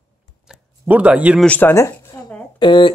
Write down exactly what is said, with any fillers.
Burada yirmi üç tane. Evet. Ee,